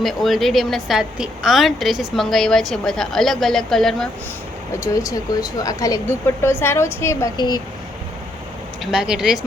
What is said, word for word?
મેં ઓલરેડી એમના સાતથી આઠ ડ્રેસીસ મંગાવ્યા છે, બધા અલગ અલગ કલરમાં જોઈ શકો છો. આ ખાલી એક દુપટ્ટો સારો છે, બાકી બાકી ડ્રેસ